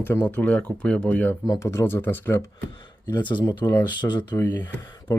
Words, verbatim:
Te motuły ja kupuję, bo ja mam po drodze ten sklep i lecę z motuła, szczerze tu i